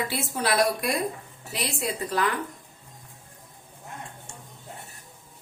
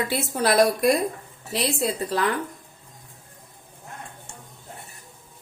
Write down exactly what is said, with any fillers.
Teaspoon அளவுக்கு நெய் சேர்த்துக்கலாம்.